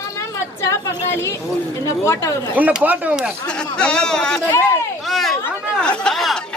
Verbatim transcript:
பங்காளி என்ன போட்டவங்க உன்னை போட்டவங்க